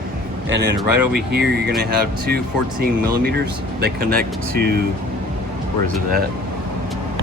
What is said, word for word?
And then right over here, you're gonna have two fourteen millimeters that connect to, where is it at?